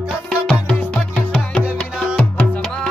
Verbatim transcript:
(no speech)